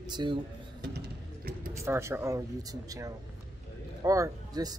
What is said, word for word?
to start your own YouTube channel, or just